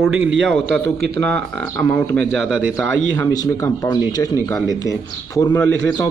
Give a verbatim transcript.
Coding लिया होता तो कितना अमाउंट में ज़्यादा देता। आइए हम इसमें कंपाउंड इंटरेस्ट निकाल लेते हैं। फॉर्मूला लिख लेता हूँ।